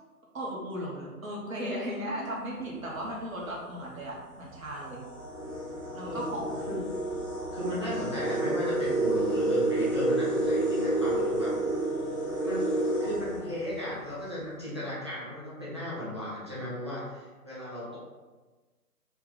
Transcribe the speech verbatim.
เออ อุ่น ๆ เหรอ เออ โอเค อะไรอย่างเงี้ย จำไม่ผิด แต่ว่ามันรสแบบเหมือนเลยอะ เหมือนชาเลย แล้วมันก็หอมขึ้น คือมันน่าสนใจนะ ไม่ว่าจะเป็น Blue หรือ Earl Grey เออ มันน่าสนใจจริง ๆ นะ ฟังดูแบบมัน คือมันเค้กอะ เราก็จะนึกจินตนาการว่ามันต้องเป็นหน้าหวาน ๆ ใช่ไหม เพราะว่าเวลาเราตก